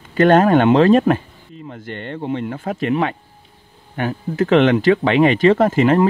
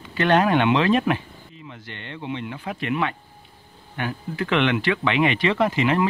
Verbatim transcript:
Cái lá này là mới nhất này. Khi mà rễ của mình nó phát triển mạnh, à, tức là lần trước bảy ngày trước á, thì nó